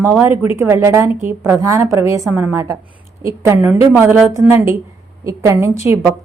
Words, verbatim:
అమ్మవారి గుడికి వెళ్ళడానికి ప్రధాన ప్రవేశం అన్నమాట. ఇక్కడి నుండి మొదలవుతుందండి. ఇక్కడి నుంచి భక్తులు